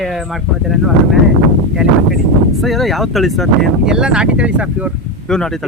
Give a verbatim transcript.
ಮಾಡ್ಕೊಂಡಿದ್ದಾರೆ ಅನ್ನೋ ಅದ್ರ ಮೇಲೆ ಎಲೆ ಮಾಡ್ಕೊಂಡಿದ್ದೀವಿ. ಸರ್ ಇದು ಯಾವ ತಳಿ ಸರ್? ಎಲ್ಲ ನಾಟಿ ತಳಿ ಸರ್, ಪ್ಯೂರ್ ಪ್ಯೂರ್ ನಾಟಿ ತಳಿ.